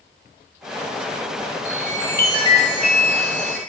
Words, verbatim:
(no speech)